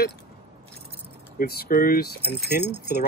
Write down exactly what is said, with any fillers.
with screws and pin for the